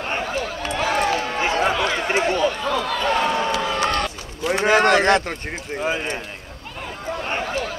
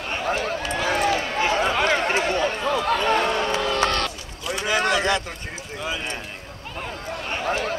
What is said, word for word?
Poi non è negato, ci ritengo.